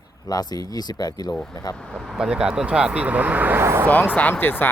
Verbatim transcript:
ราศียี่สิบแปดกิโลนะครับบรรยากาศต้นชาติที่ถนนสองสามเจ็ดสาม